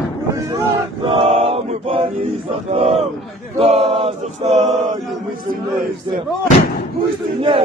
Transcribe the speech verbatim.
Мы за мы парни из окна. В Казахстане мы сильнее всех. Мы сильнее.